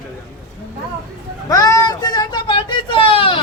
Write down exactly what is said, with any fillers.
भारतीय जनता पार्टीचा